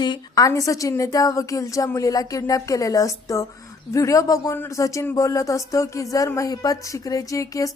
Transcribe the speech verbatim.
आणि सचिनने त्या वकीलच्या मुलीला किडनॅप केलेलं असतं. व्हिडिओ बघून सचिन बोलत असतो की जर महिपत शिकरेची केस